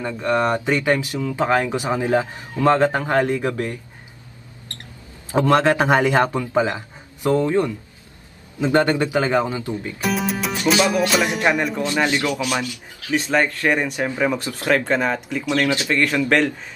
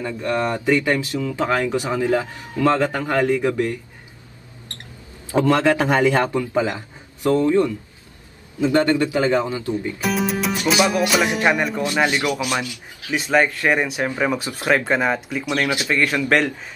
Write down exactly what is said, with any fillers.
Nag uh, three times yung pakain ko sa kanila. Umaga, tanghali, gabi. Umaga, tanghali, hapon pala. So, yun. Nagdadagdag talaga ako ng tubig. Kung bago ka pala sa channel ko, naligaw ka man, please like, share, and siyempre mag-subscribe ka na at click mo na yung notification bell